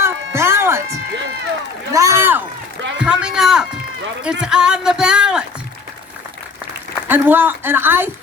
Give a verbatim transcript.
Ballot. Now, coming up, it's on the ballot. And well, and I